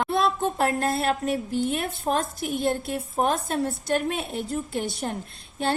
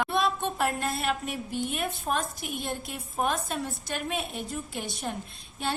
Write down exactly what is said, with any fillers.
तो आपको पढ़ना है अपने बीए फर्स्ट ईयर के फर्स्ट सेमेस्टर में एजुकेशन यानी